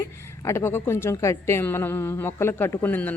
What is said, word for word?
అటుపక్క కొంచెం కట్టే మనం మొక్కలకు కట్టుకుని